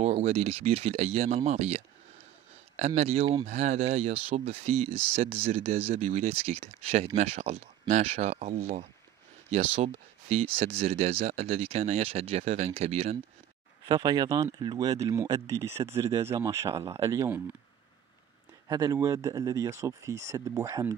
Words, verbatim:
وادي الكبير في الأيام الماضية. أما اليوم هذا يصب في سد زردازة بولاية كيكدا. شاهد ما شاء الله ما شاء الله، يصب في سد زردازة الذي كان يشهد جفافا كبيرا. ففيضان الواد المؤدي لسد زردازة ما شاء الله اليوم. هذا الواد الذي يصب في سد بوحمد